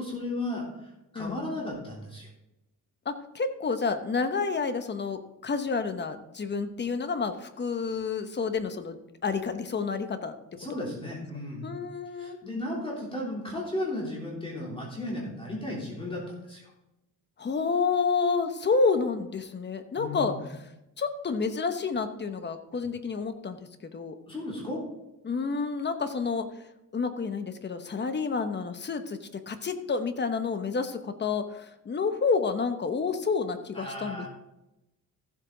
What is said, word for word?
それは変わらなかったんですよ。あ、結構じゃあ、長い間そのカジュアルな自分っていうのが、まあ、服装でのそのありか理想のあり方ってこそうとだですね。うったんですか？うーん。ん。で、なおかつ多分カジュアルな自分っていうのが間違いなくなりたい自分だったんですよ。はあ、そうなんですね。うなんか、ん。ちょっと珍しいなっていうのが個人的に思ったんですけど、そうですか？うーん、なんかその、うまく言えないんですけど、サラリーマンのあのスーツ着てカチッとみたいなのを目指す方の方がなんか多そうな気がしたんです。ああ、